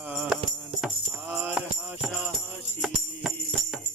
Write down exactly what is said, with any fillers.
আর হাসাহাসি